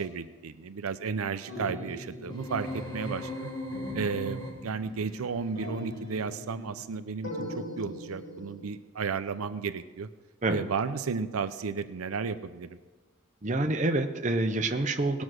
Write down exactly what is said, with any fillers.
çevrildiğini, biraz enerji kaybı yaşadığımı fark etmeye başladım. Eee, yani gece on bir on ikide yatsam aslında benim için çok iyi olacak. Bunu bir ayarlamam gerekiyor. Eee, Evet. var mı senin tavsiyelerin? Neler yapabilirim? Yani, evet, eee, yaşamış olduğun